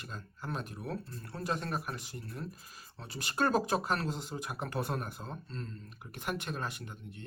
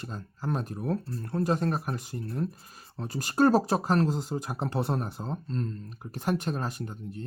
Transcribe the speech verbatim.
시간, 한마디로 음, 혼자 생각할 수 있는 어, 좀 시끌벅적한 곳에서 잠깐 벗어나서 음, 그렇게 산책을 하신다든지